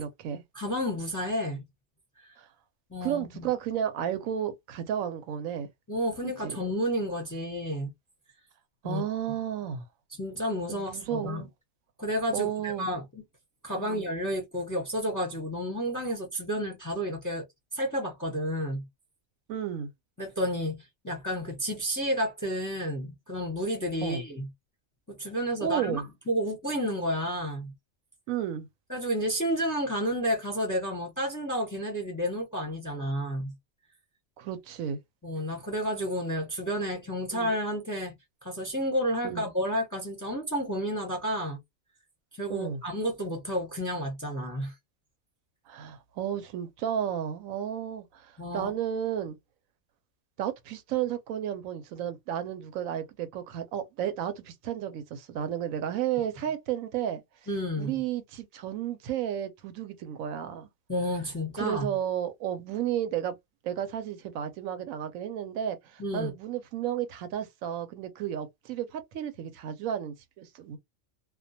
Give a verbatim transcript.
이렇게. 가방은 무사해. 그럼 어, 누가 그냥 알고 가져간 거네. 어, 그러니까 그치? 전문인 거지. 어, 아, 진짜 어, 무서웠어, 나. 무서워. 그래가지고 어, 내가 가방이 음, 열려있고 그게 없어져가지고 너무 황당해서 주변을 바로 이렇게 살펴봤거든. 음, 그랬더니 약간 그 집시 같은 그런 어, 무리들이 그 주변에서 나를 오, 막 보고 웃고 있는 거야. 음, 그래가지고 이제 심증은 가는데 가서 내가 뭐 따진다고 걔네들이 내놓을 거 아니잖아. 그렇지. 어, 나 그래가지고 내가 주변에 음, 경찰한테 가서 신고를 할까 음, 뭘 할까 진짜 엄청 고민하다가 결국 어, 아무것도 못하고 그냥 왔잖아. 어, 진짜. 어, 어, 나는, 나도 비슷한 사건이 한 번 있어. 난, 나는 누가 나, 내 거 가, 어, 내, 나도 비슷한 적이 있었어. 나는 그 내가 해외에 살 때인데, 음, 우리 집 전체에 도둑이 든 거야. 어, 진짜? 그래서 어 문이 내가 내가 사실 제일 마지막에 나가긴 했는데 나는 음, 문을 분명히 닫았어. 근데 그 옆집에 파티를 되게 자주 하는 집이었어.